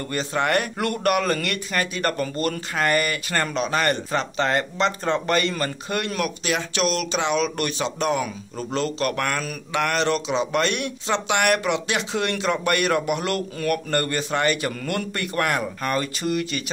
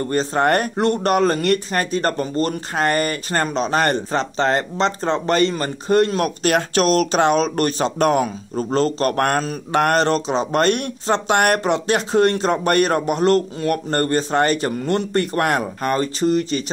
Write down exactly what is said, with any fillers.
វាស្រែលុះដល់ល្ងាចថ្ងៃទីដប់ប្រាំបួនខែឆ្នាំដដែលស្រាប់តែបាត់ក្របីមិនឃើញមកផ្ទះចូលក្រោលដោយសពដងរូបលោកក៏បានដើររកក្របីស្រាប់តែប្រទះឃើញក្របីរបស់លោកងាប់នៅវាស្រែចំនួនពីរក្បាលហើយឈឺជា